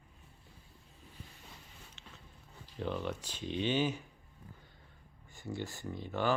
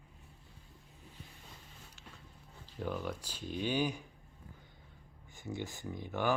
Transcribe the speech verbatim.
이와 같이 생겼습니다.